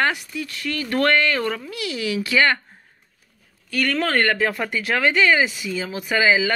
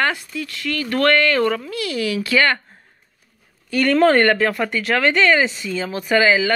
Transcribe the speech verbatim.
Elastici due euro, minchia. I limoni li abbiamo fatti già vedere, sì, la mozzarella